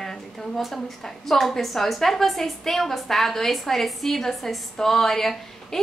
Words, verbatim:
Então volta muito tarde. Bom, pessoal, espero que vocês tenham gostado, esclarecido essa história.